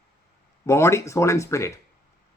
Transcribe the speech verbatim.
Body, soul and spirit.